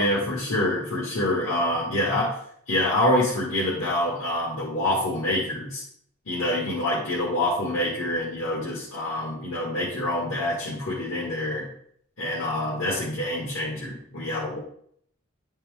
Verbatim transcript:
Yeah, for sure, for sure. Um, yeah, I, yeah, I always forget about um, the waffle makers. You know, you can like get a waffle maker and you know just um, you know make your own batch and put it in there, and uh, that's a game changer when you have a